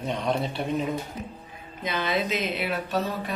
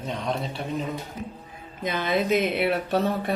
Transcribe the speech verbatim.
ഞാൻ അറിഞ്ഞിട്ടാ പിന്നോട് ഞാനിത് എളുപ്പം നോക്കാം.